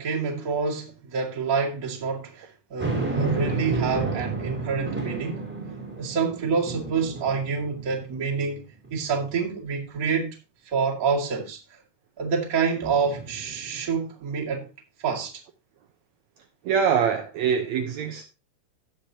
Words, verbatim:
came across that life does not uh, really have an inherent meaning. Some philosophers argue that meaning is something we create for ourselves. That kind of shook me at first. Yeah, e- exist.